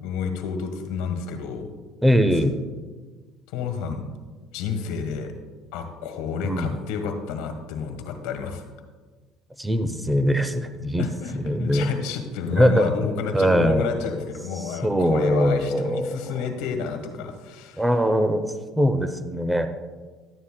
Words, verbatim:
すごい唐突なんですけど、ええ、友野さん、人生で、あ、これ買っうん。てよかったなってものとかってあります？ 人生ですね。人生じゃあ、で。ちょっと、まあ、重くなっちゃう、重くなっちゃうんですけどはい。も、あの、これは人にそ勧めてえなとか。う。うん、そうですね。